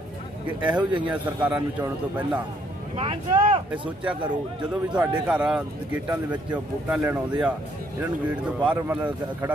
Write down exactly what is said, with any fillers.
कि इहो जिहियां सरकारां नूं चुणन तो पहलां ਇਹ सोचा करो जो भी तुहाडे घर गेटां दे विच वोटां लैण आउंदे आ इन्हां नूं गेट तो बाहर मतलब खड़ा